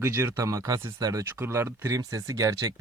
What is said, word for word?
gıcırtama, kasislerde, çukurlarda trim sesi gerçekleşiyor.